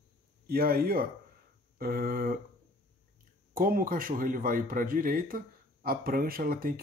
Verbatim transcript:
E aí, ó, uh, como o cachorro ele vai ir para a direita, a prancha ela tem que